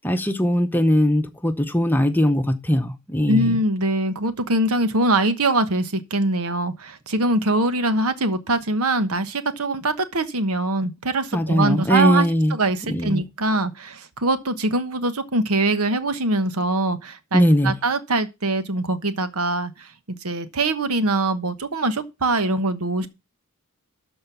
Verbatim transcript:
날씨 좋은 때는 그것도 좋은 아이디어인 것 같아요. 예. 음 네. 그것도 굉장히 좋은 아이디어가 될 수 있겠네요. 지금은 겨울이라서 하지 못하지만 날씨가 쪼금 따뜻해지면 테라스 맞아요. 공간도 사용하실 예. 수가 있을 예. 테니까 그것도 지금부터 쪼끔 계획을 해 보시면서 날씨가 네네. 따뜻할 때 좀 거기다가 이제 테이블이나 뭐 조그만 소파 이런 걸 놓으